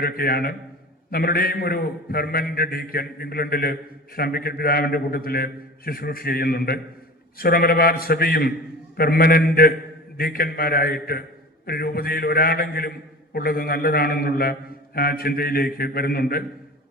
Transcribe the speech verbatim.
ഇതൊക്കെയാണ് നമ്മളുടെയും ഒരു permanent deacon ഇംഗ്ലണ്ടിൽ ശ്രാമ്പിക്കൽ പിതാവിൻ്റെ കൂട്ടത്തിൽ ശുശ്രൂഷ ചെയ്യുന്നുണ്ട്. സുറമലബാർ സഭയും പെർമനന്റ് ഡീക്കന്മാരായിട്ട് ഒരു രൂപതയിൽ ഒരാളെങ്കിലും ഉള്ളത് നല്ലതാണെന്നുള്ള ചിന്തയിലേക്ക് വരുന്നുണ്ട്.